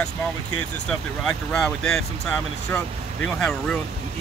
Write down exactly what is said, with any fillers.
Smaller kids and stuff that like to ride with dad sometime in the truck, they're gonna have a real